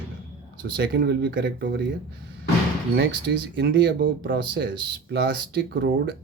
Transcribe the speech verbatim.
So second will be correct over here. Next is, in the above process, plastic road